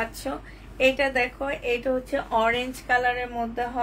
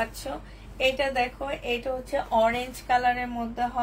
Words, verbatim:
আচ্ছা এটা দেখো, এটা হচ্ছে অরেঞ্জ কালারের মধ্যে